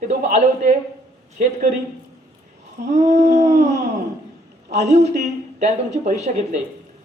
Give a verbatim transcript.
ते दोघं आले होते शेतकरी. आले होते, त्याने तुमचे परीक्षा घेतले.